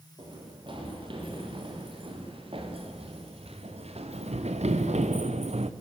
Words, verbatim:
(no speech)